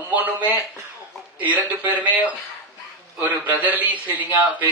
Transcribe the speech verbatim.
ஒவ்வொன்றுமே இரண்டு பேருமே ஒரு பிரதர்லி ஃபீலிங்கா